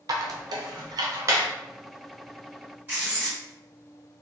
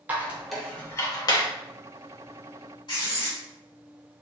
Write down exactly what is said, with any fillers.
(no speech)